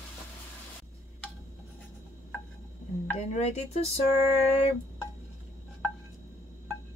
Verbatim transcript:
And then ready to serve.